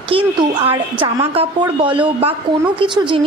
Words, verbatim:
কিন্তু আর জামা কাপড় বলো বা কোনো কিছু জিনিস